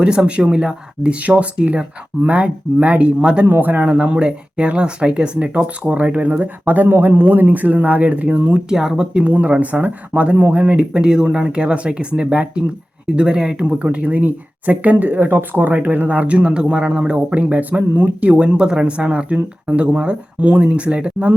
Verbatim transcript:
ഒരു സംശയവുമില്ല, the show stelar mad Madey Madan മോഹനാണ് നമ്മുടെ കേരള സ്ട്രൈക്കേഴ്സിൻ്റെ ടോപ്പ് സ്കോറായിട്ട് വരുന്നത്. മദൻ മോഹൻ മൂന്ന് ഇന്നിംഗ്സിൽ നിന്ന് ആകെ എടുത്തിരിക്കുന്നത് നൂറ്റി അറുപത്തി മൂന്ന് റൺസാണ്. മദൻ മോഹനെ ഡിപ്പെൻഡ് ചെയ്തുകൊണ്ടാണ് കേരള സ്ട്രൈക്കേഴ്സിൻ്റെ ബാറ്റിംഗ് ഇതുവരെ ആയിട്ടും പോയിക്കൊണ്ടിരിക്കുന്നത്. ഇനി സെക്കൻഡ് ടോപ്പ് സ്കോറായിട്ട് വരുന്നത് അർജുൻ നന്ദകുമാറാണ്, നമ്മുടെ ഓപ്പണിംഗ് ബാറ്റ്സ്മാൻ. നൂറ്റി ഒൻപത് റൺസാണ് അർജുൻ നന്ദകുമാർ മൂന്ന് ഇന്നിംഗ്സിലായിട്ട്.